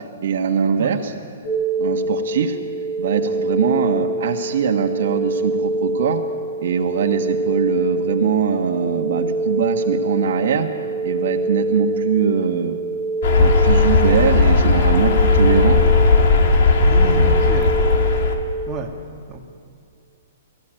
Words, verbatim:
Et à l'inverse, un sportif va être vraiment euh, assis à l'intérieur de son propre corps et aura les épaules euh, vraiment euh, bah, du coup basses mais en arrière et va être nettement plus, euh, plus ouvert et généralement plus tolérant. Mmh, ok. Ouais.